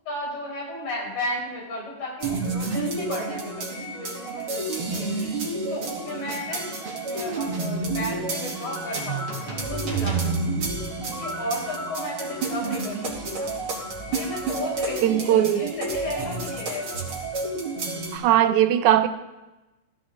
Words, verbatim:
का जो है वो बैंड में कर दूं ताकि रोटेशन बढ़ जाए। तो उसमें मैं बैंड में ड्रॉप कर पाऊँ और सबको मैं कभी ड्रॉप नहीं कर सकती। ये मैं सोच रही थी बिल्कुल। हाँ ये भी काफी